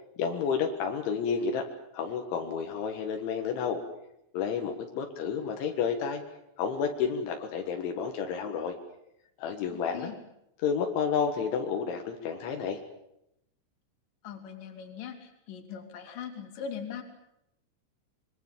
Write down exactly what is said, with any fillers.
giống mùi đất ẩm tự nhiên vậy đó, không có còn mùi hôi hay lên men nữa đâu. Lấy một ít bóp thử mà thấy rời tay, không vết chín là có thể đem đi bón cho rau rồi. Ở vườn bạn đó, OK. thường mất bao lâu thì đông ủ đạt được trạng thái này? Ở vườn nhà mình nhá, thì thường phải hai tháng rưỡi đến ba